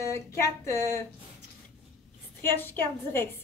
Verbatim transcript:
quatre euh, stretch carte direction.